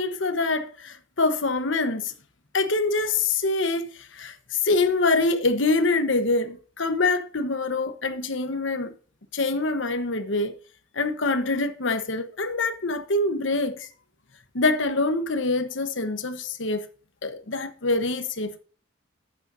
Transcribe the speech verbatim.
For that performance. I can just say same worry again and again. Come back tomorrow and change my change my mind midway and contradict myself, and that nothing breaks. That alone creates a sense of safe. uh, That very safe